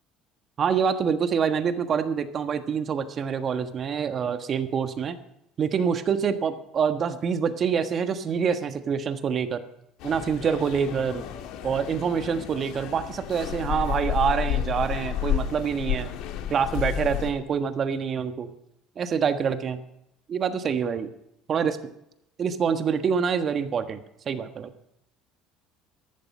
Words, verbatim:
हाँ, ये बात तो बिल्कुल सही भाई। मैं भी अपने कॉलेज में देखता हूँ भाई, तीन सौ बच्चे हैं मेरे कॉलेज में सेम कोर्स में। लेकिन मुश्किल से दस बीस बच्चे ही ऐसे हैं जो सीरियस हैं सिचुएशंस को लेकर, है ना, फ्यूचर को लेकर और इन्फॉर्मेशंस को लेकर। बाकी सब तो ऐसे हैं, हाँ भाई आ रहे हैं जा रहे हैं, कोई मतलब ही नहीं है, क्लास में बैठे रहते हैं, कोई मतलब ही नहीं है उनको। ऐसे टाइप के लड़के हैं। ये बात तो सही है भाई। थोड़ा रिस्पॉन्सिबिलिटी होना इज़ वेरी इंपॉर्टेंट। सही बात है भाई।